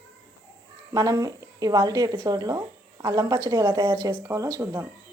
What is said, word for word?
మనం ఇవాల్టి ఎపిసోడ్లో అల్లం పచ్చడి ఎలా తయారు చేసుకోవాలో చూద్దాం.